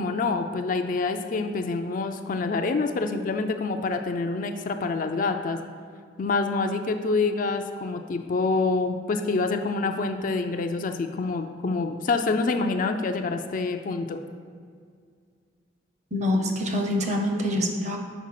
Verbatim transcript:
Como no, pues la idea es que empecemos con las arenas, pero simplemente como para tener un extra para las gatas, más no así que tú digas como tipo, pues que iba a ser como una fuente de ingresos así como, como o sea, ustedes no se imaginaban que iba a llegar a este punto. No, es que yo sinceramente yo esperaba